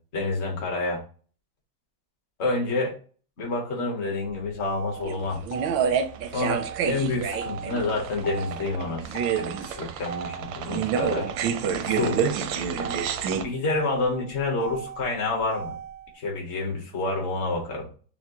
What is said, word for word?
denizden karaya. Önce bir bakınırım dediğin gibi sağıma soluma. You know that, that sounds crazy, en büyük right? sıkıntı zaten denizdeyim anasını. Really? You know people, you look at you and just think. Bir giderim adanın içine doğru, su kaynağı var mı? İçebileceğim bir su var mı ona bakarım.